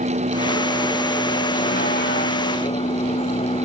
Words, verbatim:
(no speech)